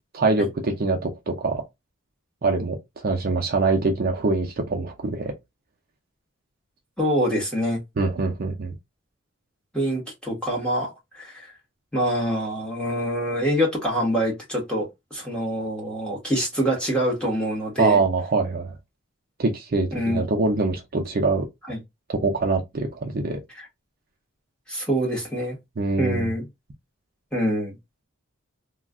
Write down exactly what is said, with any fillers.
体力的なとことか、あれも、そのまあ社内的な雰囲気とかも含め。そうですね。うんうんうん雰囲気とか、まあ、まあ、うん営業とか販売ってちょっと、その、気質が違うと思うのうん。ああ、で、はいはい。適正う的なん、ところでもちょっと違うはい、とこかなっていう感じで。そうですね。ううん。ん、うん。